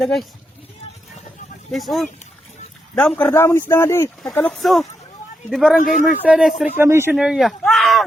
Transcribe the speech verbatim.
Guys. Guys, oh. Dam, kardamon isda nga di. Nakalukso. Di Barangay Mercedes Reclamation Area.